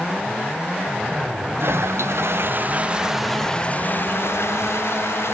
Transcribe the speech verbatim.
(no speech)